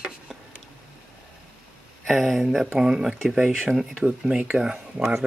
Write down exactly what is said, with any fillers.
and upon activation it would make a wireless